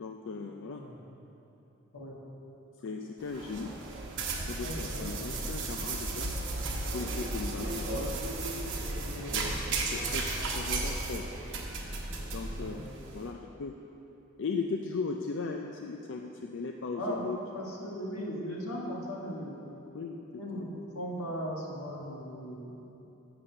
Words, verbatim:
Donc euh, voilà, c'est c'était un génie. C'est de faire ça, c'est un camarade de classe. Donc je vais vous voir. C'est vraiment fort. Donc euh, voilà un peu. Et il était toujours retiré, hein. Il ne se donnait pas aux autres. Ah, parce que oui, les gens comme ça, oui, ils font pas souvent.